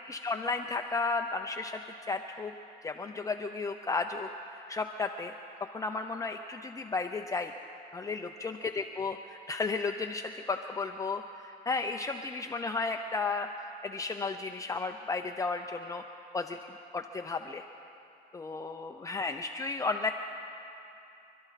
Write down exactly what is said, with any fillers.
Online থাকা, মানুষের সাথে চ্যাট হোক, যেমন যোগাযোগই হোক, কাজ হোক, সবটাতে তখন আমার মনে হয় একটু যদি বাইরে যাই, তাহলে লোকজনকে দেখবো, তাহলে লোকজনের সাথে কথা বলবো। হ্যাঁ, এইসব জিনিস মনে হয় একটা অ্যাডিশনাল জিনিস আমার বাইরে যাওয়ার জন্য পজিটিভ অর্থে ভাবলে। তো হ্যাঁ, নিশ্চয়ই অনলাইন